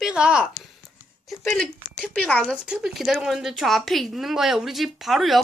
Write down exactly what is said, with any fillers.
택배가 택배를 택배가 안 와서 택배 기다리고 있는데 저 앞에 있는 거야. 우리 집 바로 옆